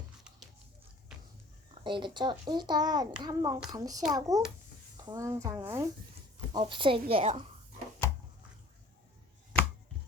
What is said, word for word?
알겠죠? 일단 한번 감시하고 동영상을 없앨게요.